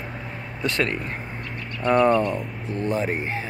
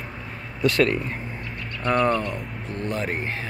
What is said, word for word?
the city. Oh, bloody hell.